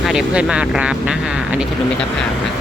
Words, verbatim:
เดี๋ยวเพื่อนมารับนะคะอันนี้ถนนมิตรภาพนะ